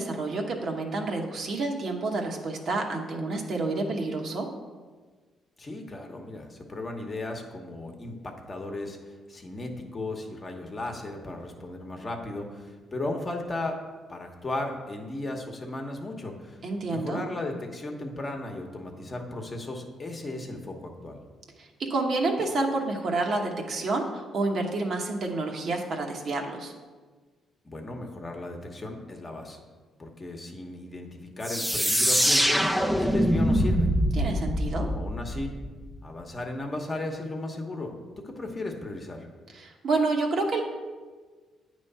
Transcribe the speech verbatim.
desarrollo que prometan reducir el tiempo de respuesta ante un asteroide peligroso? Sí, claro, mira, se prueban ideas como impactadores cinéticos y rayos láser para responder más rápido, pero aún falta para actuar en días o semanas mucho. Entiendo. Mejorar la detección temprana y automatizar procesos, ese es el foco actual. ¿Y conviene empezar por mejorar la detección o invertir más en tecnologías para desviarlos? Bueno, mejorar la detección es la base, porque sin identificar el peligro a tiempo, el desvío no sirve. ¿Tiene sentido? Aún así, avanzar en ambas áreas es lo más seguro. ¿Tú qué prefieres priorizar? Bueno, yo creo que el